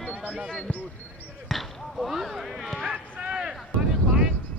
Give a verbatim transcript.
Gut.